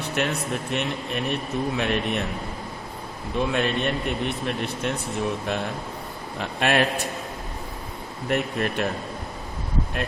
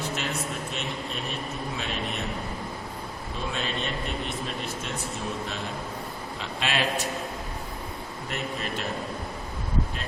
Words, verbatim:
distance between any two meridian, दो meridian के बीच में डिस्टेंस जो होता है एट द इक्वेटर,